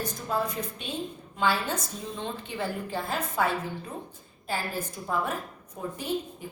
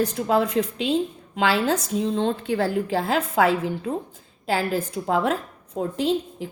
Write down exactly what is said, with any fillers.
raise to power fifteen minus new note की value क्या है five into ten raise to power fourteen